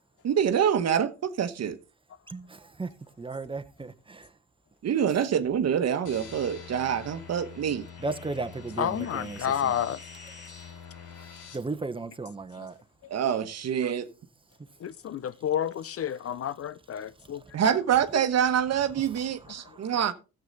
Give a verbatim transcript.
Nigga, that don't matter. Fuck that shit. Y'all heard that? You doing that shit in the window today. I don't give a fuck. Jai, come fuck me. That's great that people be oh on the my god. The replay's on too. Oh my god. Oh shit. It's some deplorable shit on my birthday. Happy birthday, John. I love you, bitch. Mwah.